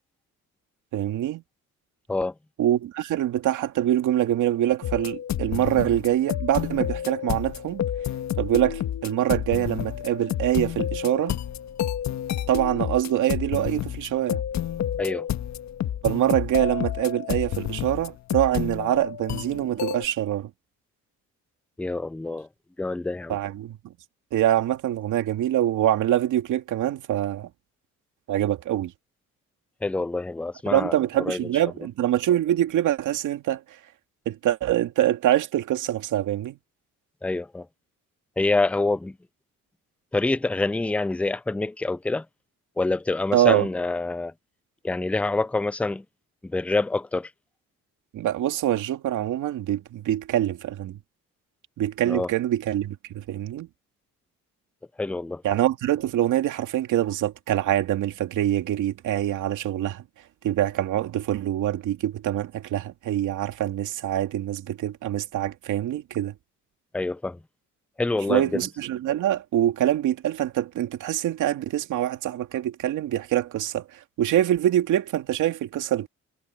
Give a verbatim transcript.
فاهمني؟ اه. وفي اخر البتاع حتى بيقول جمله جميله، بيقول لك فالمره الجايه بعد ما بيحكي لك معاناتهم، فبيقول لك المره الجايه لما تقابل آية في الاشاره، طبعا قصده آية دي اللي هو اي طفل شوارع. ايوه. فالمره الجايه لما تقابل آية في الاشاره، راعي ان العرق بنزين وما تبقاش شراره. يا الله الجمال ده يا عم. فعجب- هي عامه الاغنيه جميله، وهو عامل لها فيديو كليب كمان، فعجبك قوي. حلو والله، هبقى لو انت اسمعها ما بتحبش قريب ان شاء الراب، الله. انت لما تشوف الفيديو كليب هتحس ان انت انت انت انت عشت القصه نفسها، فاهمني؟ ايوه اه. هي هو ب- طريقة اغانيه يعني زي احمد مكي او كده، ولا بتبقى اه. مثلا آه، يعني ليها علاقة مثلا بالراب اكتر؟ بقى بص، هو الجوكر عموما بي- بيتكلم في اغانيه، بيتكلم اه. كانه بيكلمك كده، فاهمني؟ طب حلو والله. يعني هو طريقته في الاغنيه دي حرفيا كده بالظبط: كالعاده من الفجريه جريت آية على شغلها، تبيع كام عقد فل وورد يجيبوا تمن اكلها، هي عارفه ان السعادة الناس بتبقى مستعجل، فاهمني كده؟ ايوه فاهم. حلو والله شويه بجد. موسيقى شغاله وكلام بيتقال، فانت انت تحس انت قاعد بتسمع واحد صاحبك كده بيتكلم بيحكي لك قصه، وشايف الفيديو كليب، فانت شايف القصه